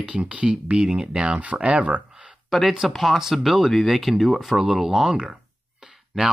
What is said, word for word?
can keep beating it down forever. But it's a possibility they can do it for a little longer. Now,